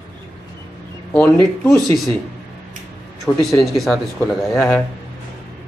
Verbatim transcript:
Only to सी सी छोटी syringe के साथ इसको लगाया है।